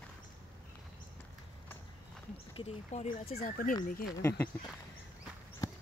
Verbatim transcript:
के अरे परिवार चाहिँ जहाँ पनि हुने कि हेरौँ